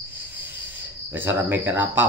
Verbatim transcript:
Wis ora mikir apa